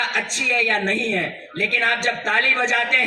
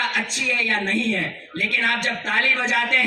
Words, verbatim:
अच्छी है या नहीं है, लेकिन आप जब ताली बजाते हैं